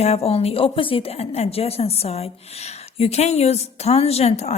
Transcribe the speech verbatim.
have only opposite and adjacent side. You can use tangent